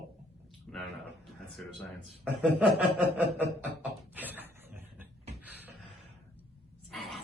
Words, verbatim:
No, no, that's pseudoscience.